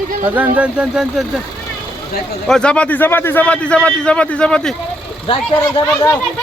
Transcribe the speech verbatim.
যান যান যান যান যান যান ও জাপাতি জাপাতি জাপাতি জাপাতি জাপাতি জাপাতি যাই করে যাবা যাও